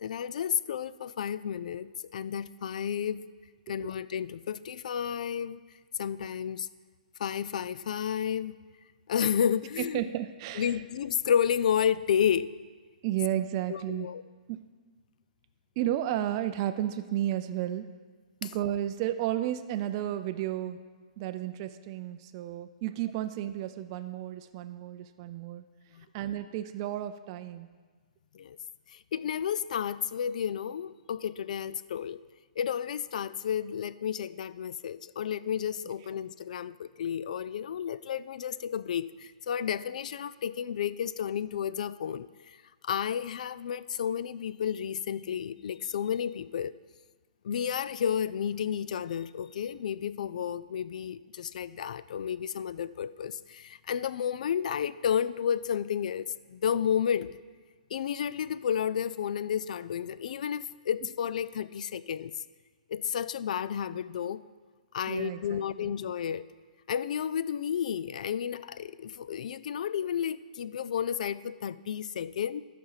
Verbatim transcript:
that I'll just scroll for five minutes and that five convert into fifty-five, sometimes five, five, five. We keep scrolling all day. Yeah, exactly. You know, uh, it happens with me as well because there's always another video that is interesting. So you keep on saying to yourself, one more, just one more, just one more. And it takes a lot of time. Yes. It never starts with, you know, okay, today I'll scroll. It always starts with, let me check that message, or let me just open Instagram quickly, or, you know, let, let me just take a break. So, our definition of taking break is turning towards our phone. I have met so many people recently, like so many people. We are here meeting each other, okay? Maybe for work, maybe just like that, or maybe some other purpose. And the moment I turn towards something else, the moment immediately they pull out their phone and they start doing that, even if it's for like thirty seconds. It's such a bad habit, though. Yeah, I do not exactly. enjoy it. I mean, you're with me. I mean, I, f- you cannot even like keep your phone aside for thirty seconds.